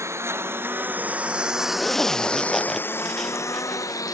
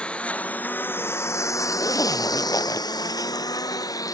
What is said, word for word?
(no speech)